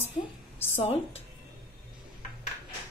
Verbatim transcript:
spoon salt,